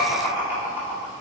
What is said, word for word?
(no speech)